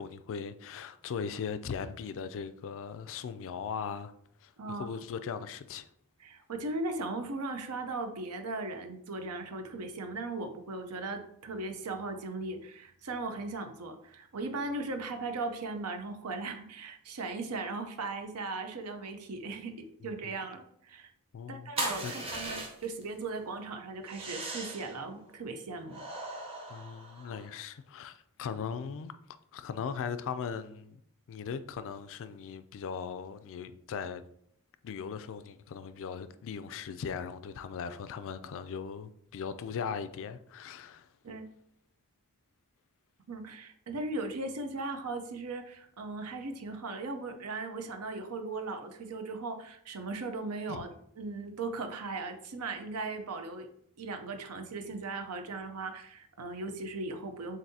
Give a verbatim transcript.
你会做一些简笔的这个素描啊，你会不会嗯，做这样的事情？我经常在小红书上刷到别的人做这样的事儿，我特别羡慕，但是我不会，我觉得特别消耗精力。虽然我很想做，我一般就是拍拍照片吧，然后回来选一选，然后发一下社交媒体，就这样了。但哦，但是我看他们就随便坐在广场上就开始速写了，特别羡慕。嗯，那也是，可能可能还是他们，你的可能是你比较你在旅游的时候，你可能会比较利用时间，然后对他们来说，他们可能就比较度假一点。对，嗯，但是有这些兴趣爱好，其实嗯还是挺好的。要不然我想到以后如果老了退休之后什么事儿都没有，嗯，多可怕呀！起码应该保留一两个长期的兴趣爱好，这样的话，嗯，尤其是以后不用